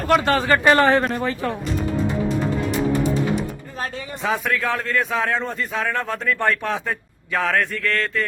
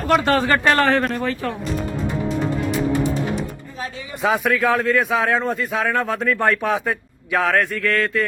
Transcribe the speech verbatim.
पर दस गट्टे लाए बने भाई। चलो सत श्री अकाल वीरे सारिਆਂ ਨੂੰ। ਅਸੀਂ ਸਾਰਿਆਂ ਨਾਲ ਵਧਨੀ ਬਾਈਪਾਸ ਤੇ ਜਾ ਰਹੇ ਸੀਗੇ ਤੇ